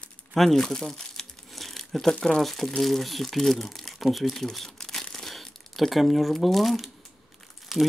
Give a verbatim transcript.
А нет, это, это краска для велосипеда, чтобы он светился. Такая у меня уже была.